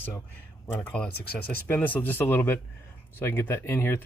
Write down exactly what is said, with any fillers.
So we're gonna call that success. I spin this just a little bit so I can get that in here